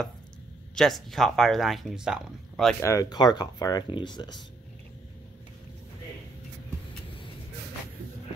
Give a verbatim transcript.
jet ski caught fire, then I can use that one. Or like a car caught fire, I can use this.